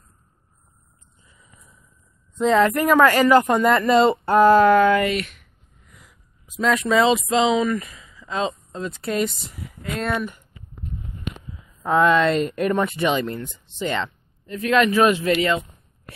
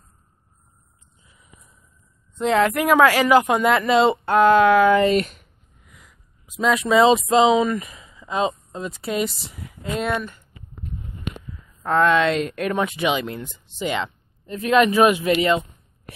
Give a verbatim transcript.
So yeah, I think I might end off on that note. I smashed my old phone out of its case, and I ate a bunch of jelly beans. So yeah, if you guys enjoyed this video,